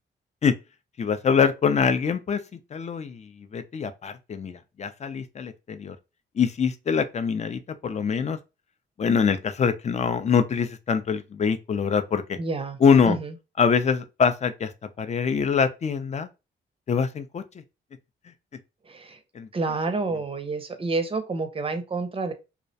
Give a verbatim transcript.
Si vas a hablar con alguien, pues cítalo y vete, y aparte, mira, ya saliste al exterior, hiciste la caminadita por lo menos, bueno, en el caso de que no no utilices tanto el vehículo, ¿verdad? Porque Ya, uno, ujú. a veces pasa que hasta para ir a la tienda te vas en coche. Entonces Claro, y eso y eso como que va en contra de